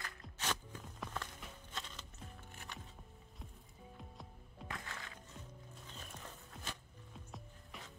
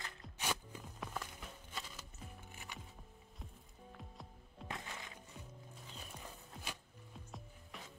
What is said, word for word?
(no speech)